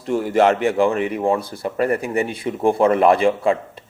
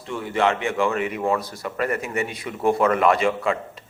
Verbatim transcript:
to, if the R B I governor really wants to surprise, I think then you should go for a larger cut.